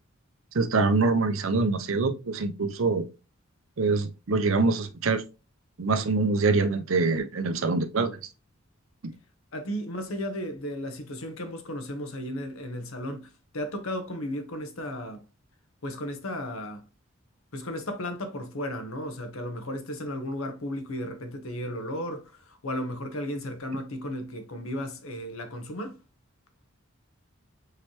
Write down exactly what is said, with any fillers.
Se está normalizando demasiado, pues incluso pues, lo llegamos a escuchar más o menos diariamente en el salón de clases. A ti, más allá de, de la situación que ambos conocemos ahí en el, en el salón, ¿te ha tocado convivir con esta, pues con esta, pues con esta planta por fuera, ¿no? O sea, que a lo mejor estés en algún lugar público y de repente te llegue el olor, o a lo mejor que alguien cercano a ti con el que convivas eh, la consuma.